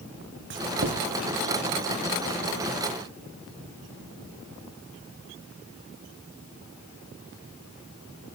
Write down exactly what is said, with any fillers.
(no speech)